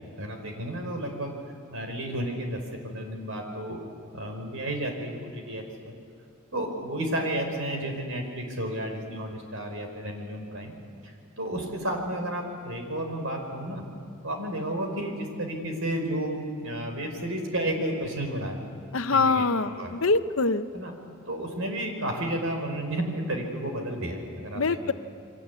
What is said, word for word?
अगर आप देखेंगे ना तो लगभग अ, रिलीज़ होने के दस से पंद्रह दिन बाद तो अ, मूवी आ ही जाती है ओटीटी ऐप्स में। तो वही सारे ऐप्स हैं जैसे नेटफ्लिक्स हो गया, डिज़नी हॉटस्टार या फिर अमेज़न प्राइम। तो उसके साथ में अगर आप एक और मैं बात करूँ ना, तो आपने देखा होगा कि जिस तरीके से जो अ, वेब सीरीज़ का एक प्रचलन बढ़ा है स्ट्रीमिंग ऐप्स हाँ, द्वारा, बिल्कुल, है ना? तो उसने भी काफ़ी ज़्यादा मनोरंजन के तरीकों को बदल दिया है, अगर आप बिल्कुल। देखें तो।